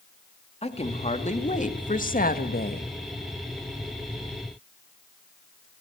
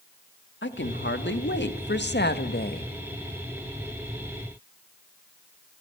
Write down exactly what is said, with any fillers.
I can hardly wait for Saturday.